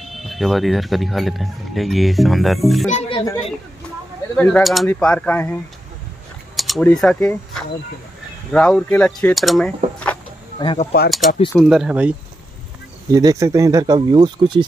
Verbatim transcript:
उसके बाद इधर का दिखा लेते हैं पहले। ये शानदार इंदिरा गांधी पार्क आए हैं उड़ीसा के राउरकेला क्षेत्र में। यहाँ का पार्क काफ़ी सुंदर है भाई। ये देख सकते हैं इधर का व्यूज़ कुछ इस